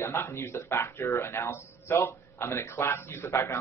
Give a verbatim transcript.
I'm not going to use the factor analysis itself. I'm going to class use the factor analysis